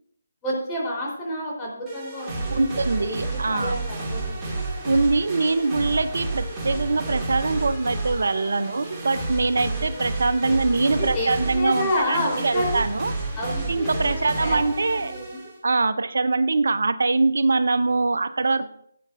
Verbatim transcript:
వచ్చే వాసన ఒక అద్భుతంగా ఉంటుందండి. ఉంటుంది. ఆ! రుచి అనేది అద్భుతంగా. ఉంది. నేను గుళ్ళకి ప్రత్యేకంగా ప్రసాదం కోసమయితే వెళ్ళను. బట్ నేనైతే ప్రశాంతంగా నేను అంటే దేవుడి ప్రశాంతంగా మీద ఉండాలనేసి అభిప్రాయం వెళ్తాను. అవును. ఇంకా ప్రసాదం అంటే ప్రేమతోనే వెళ్ళింది. ఆ! ప్రసాదం అంటే ఇంకా ఆ టైంకి మనము అక్కడ